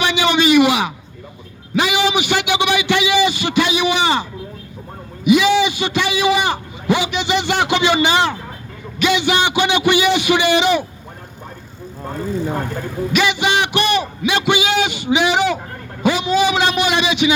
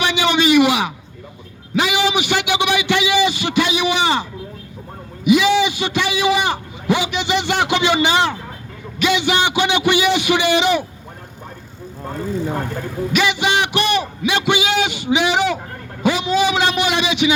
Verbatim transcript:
abanyawo biyiwa naye omusajja gwe bayita Yesu tayiwa. Yesu tayiwa. Ogezezaako byonna. Gezaako ne ku Yesu leero. Gezaako ne ku Yesu leero. Omuwa obulamu olabe ekina